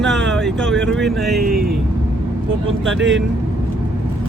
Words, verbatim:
Na ikaw, Erwin, ay pupunta din